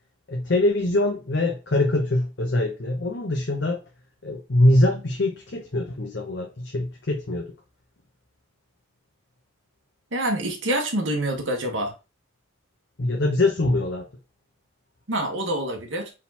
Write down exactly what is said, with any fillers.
E, televizyon ve karikatür özellikle. Onun dışında e, mizah bir şey tüketmiyorduk mizah olarak. İçerik tüketmiyorduk. Yani ihtiyaç mı duymuyorduk acaba? Ya da bize sunmuyorlardı. Ha, o da olabilir.